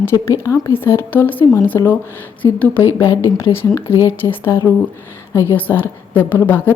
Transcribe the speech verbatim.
అని చెప్పి ఆఫీసర్ తులసి మనసులో సిద్ధుపై బ్యాడ్ ఇంప్రెషన్ క్రియేట్ చేస్తారు. అయ్యో సార్, దెబ్బలు బాగా